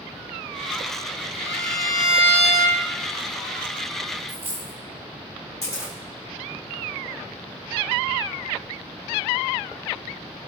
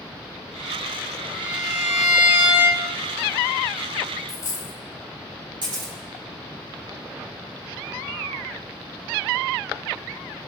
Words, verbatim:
(no speech)